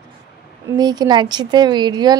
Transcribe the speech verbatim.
మీకు నచ్చితే వీడియో